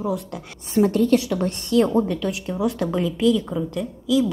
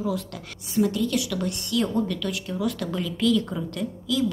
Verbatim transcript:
роста. Смотрите, чтобы все обе точки роста были перекрыты и